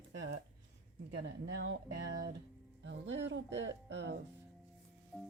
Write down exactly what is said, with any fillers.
that. I'm gonna now add a little bit of